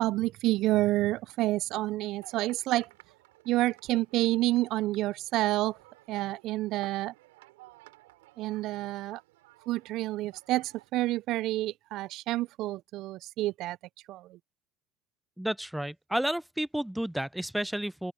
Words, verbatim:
public figure face on it. So it's like you are campaigning on yourself uh, in the in the food reliefs. That's very very uh, shameful to see that actually. That's right. A lot of people do that, especially for